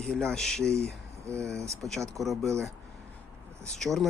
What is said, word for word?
Гіля ще й е, спочатку робили з чорної